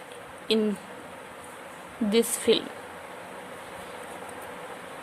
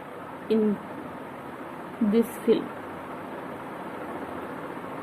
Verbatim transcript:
in this film.